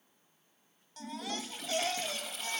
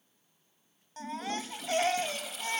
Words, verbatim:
(no speech)